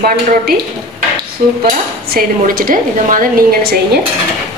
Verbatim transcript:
பன் ரொட்டி சூப்பராக செய்து முடிச்சுட்டு இதை மாதிரி நீங்கள் என்ன செய்யுங்க